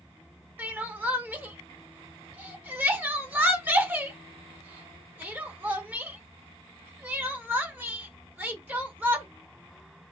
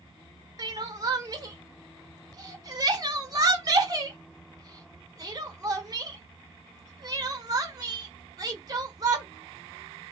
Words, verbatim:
They don't love me. They don't love me. They don't love me. They don't love me. They don't love